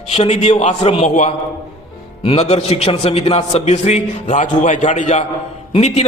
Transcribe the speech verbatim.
શનિદેવ આશ્રમ મહુવા, નગર શિક્ષણ સમિતિના સભ્ય શ્રી રાજુભાઈ જાડેજા, નીતિ